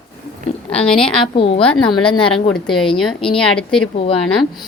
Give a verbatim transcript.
അങ്ങനെ ആ പൂവ് നമ്മൾ നിറം കൊടുത്തു കഴിഞ്ഞു. ഇനി അടുത്തൊരു പൂവാണ്.